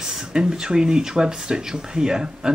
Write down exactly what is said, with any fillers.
in between each web stitch up here, and